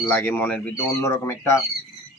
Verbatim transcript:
লাগে, মনের ভিতরে অন্যরকম একটা